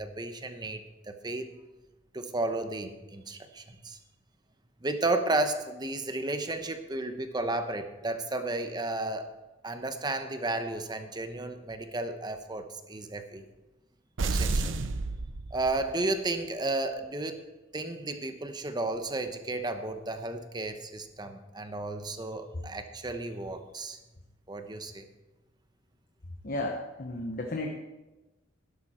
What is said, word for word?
The patient need the faith to follow the instructions. Without trust, these relationship will be collaborate. That's the way uh, understand the values and genuine medical efforts is effi- essential. Uh, do you think uh, do you think the people should also educate about the healthcare system and also actually works? What do you say? Yeah, mm, definite.